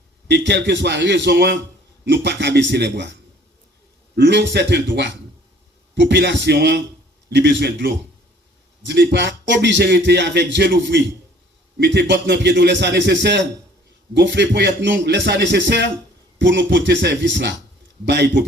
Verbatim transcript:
Et quelle que soit la raison, nous ne pouvons pas baisser les bras. L'eau, c'est un droit. La population a besoin de l'eau. Vous n'êtes pas obligé de rester avec Dieu l'ouvrir. Mettez botte dans le pied, nous laissez ça nécessaire. Gonflez pour nous, laissez ça nécessaire pour nous porter service là. Bye,